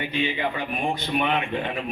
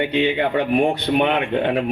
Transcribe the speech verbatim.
કે આપણે મોક્ષ માર્ગ અને